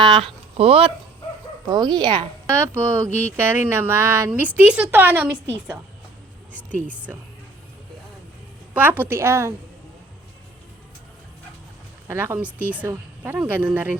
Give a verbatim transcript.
Ah, hot. Pogi ah. Oh, pogi ka rin naman. Mistiso to ano? Mistiso. Mistiso. Paputian. Wala ko mistiso. Parang ganun na rin.